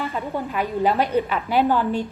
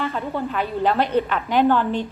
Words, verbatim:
ค่ะทุกคนค่ะอยู่แล้วไม่อึดอัดแน่นอนมี